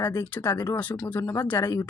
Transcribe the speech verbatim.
যারা দেখছো তাদেরও অসংখ্য ধন্যবাদ, যারা ইউটিউব